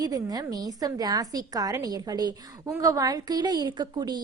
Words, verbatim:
இதுங்க மேசம் ராசிக்கார நேயர்களே, உங்க வாழ்க்கையில இருக்கக்கூடிய